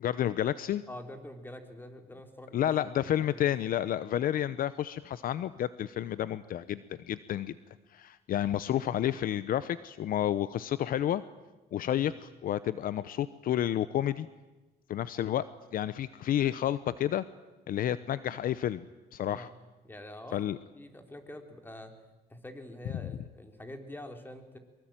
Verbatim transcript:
جاردن اوف جالاكسي اه جاردن اوف جالاكسي ده, ده انا اتفرجت لا لا ده فيلم تاني. لا لا فاليريان ده خش ابحث عنه بجد، الفيلم ده ممتع جدا جدا جدا، يعني مصروف عليه في الجرافيكس وقصته حلوه وشيق وهتبقى مبسوط طول وكوميدي في نفس الوقت، يعني في في خلطه كده اللي هي تنجح اي فيلم بصراحه. يعني اه فال... في افلام كده بتبقى تحتاج اللي هي الحاجات دي علشان تبقى